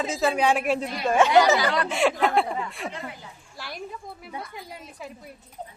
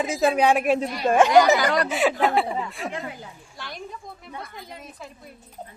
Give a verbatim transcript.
తీసారు మీ ఆయనకేం చూపిస్తావా?